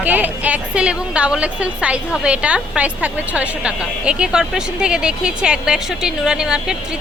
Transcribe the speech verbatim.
কে Excel এবং double XL size হবে, এটার প্রাইস থাকবে ছয়শো টাকা। একে কর্পোরেশন থেকে দেখিয়েছি এক বাই একষট্টি নুরানি মার্কেট